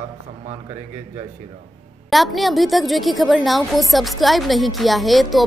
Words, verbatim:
आप सम्मान करेंगे। जय श्री राम। आपने अभी तक जो की खबर नाउ को सब्सक्राइब नहीं किया है तो